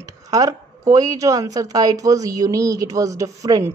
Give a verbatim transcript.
हर कोई जो आंसर था it was unique, it was different.